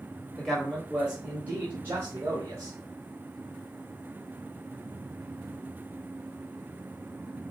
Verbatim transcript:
The government was indeed justly odious.